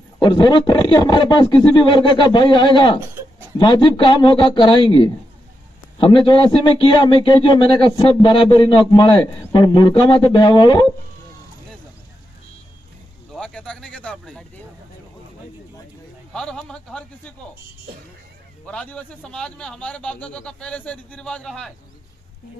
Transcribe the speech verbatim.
और जरूरत पड़ेगी हमारे पास किसी भी वर्ग का भाई आएगा, वाजिब काम होगा, कराएंगे। हमने चौरासी में किया, मैं कह मैंने कहा सब बराबरी नो हक મળે પણ મૂળકામાં તો બે વાળો दोहा कहता कि नहीं कहता आपने हर हम हर किसी को। और आदिवासी समाज में हमारे बाप दादों का पहले से रीति रिवाज रहा है